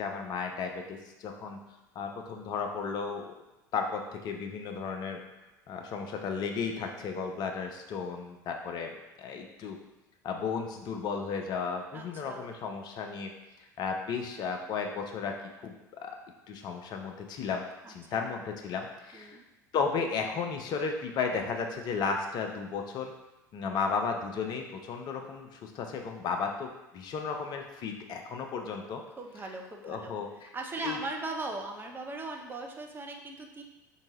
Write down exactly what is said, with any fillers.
যে আমার মায়ের ডায়াবেটিস যখন আ প্রথম ধরা পড়ল, তারপর থেকে বিভিন্ন ধরনের আ সমস্যাটা লেগেই থাকছে। গল ব্লাডার স্টোন, তারপরে আ একটু আ বোনস দুর্বল হয়ে যাওয়া, বিভিন্ন আচ্ছা। রকমের সমস্যা নিয়ে আ বেশ আ কয়েক বছর আরকি খুব আ একটু সমস্যার মধ্যে ছিলাম, আচ্ছা। চিন্তার মধ্যে ছিলাম। হুম। তবে এখন ঈশ্বরের কৃপায় দেখা যাচ্ছে যে লাস্ট আ দুই বছর উম মা-বাবা দুজনেই প্রচন্ড রকম সুস্থ আছে এবং বাবা তো ভীষণ রকমের ফিট এখনো পর্যন্ত। খুব ভালো, খুব ভালো। ওহো! আসলে এই আমার বাবাও, আমার বাবারও অন বয়স হয়েছে অনেক কিন্তু তি